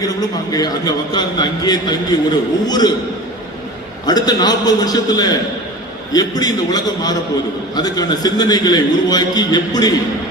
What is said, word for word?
அங்கே அங்க உட்கார்ந்து அங்கேயே தங்கி ஒரு ஒவ்வொரு அடுத்த நாற்பது வருஷத்துல எப்படி இந்த உலகம் மாறப்போகுது அதுக்கான சிந்தனைகளை உருவாக்கி எப்படி